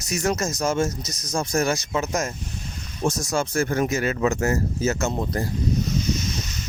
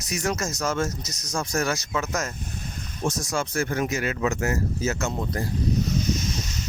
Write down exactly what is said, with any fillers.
Season का हिसाब है, जिस हिसाब से रश पड़ता है उस हिसाब से फिर इनके रेट बढ़ते हैं या कम होते हैं।